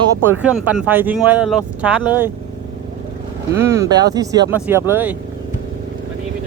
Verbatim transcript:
เราก็เปิดเครื่องปั่นไฟทิ้งไว้แล้วเราชาร์จเลยอืมไปเอาที่เสียบมาเสียบเลย